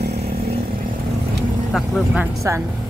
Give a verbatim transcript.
Tacloban San